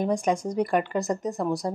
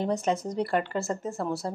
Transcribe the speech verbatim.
में स्लाइसेस भी कट कर सकते हैं, समोसा